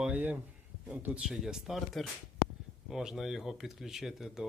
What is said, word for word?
Тут ще є стартер, можна його підключити до